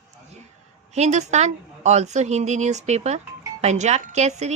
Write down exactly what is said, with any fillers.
Hindustan, also Hindi newspaper, Punjab Kesari,